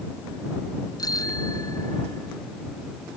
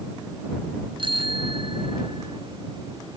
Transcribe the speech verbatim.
(no speech)